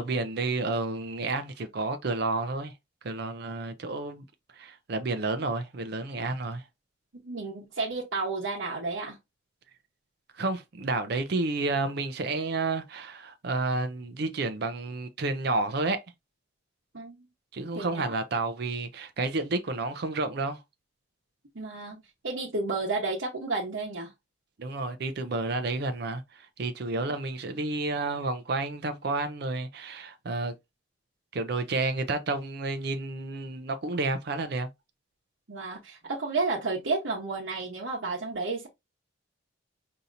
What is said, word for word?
Biển thì ở Nghệ An thì chỉ có Cửa Lò thôi. Cửa Lò là chỗ là biển lớn rồi, biển lớn Nghệ An rồi. Mình sẽ đi tàu ra đảo đấy ạ? Không, đảo đấy thì à, mình sẽ à, à, di chuyển bằng thuyền nhỏ thôi ấy, Ừ. chứ cũng Thuyền không hẳn là nhỏ. tàu vì cái diện tích của nó không rộng đâu. Mà thế đi từ bờ ra đấy chắc cũng gần thôi nhở? Đúng rồi, đi từ bờ ra đấy gần mà. Thì chủ yếu là mình sẽ đi à, vòng quanh tham quan rồi à, kiểu đồi chè người ta trồng rồi nhìn nó cũng đẹp, khá là đẹp. Và em không biết là thời tiết vào mùa này nếu mà vào trong đấy